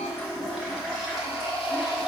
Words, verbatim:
(no speech)